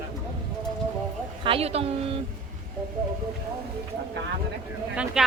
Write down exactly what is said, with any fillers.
ขายอยู่ตรงกลางกลาง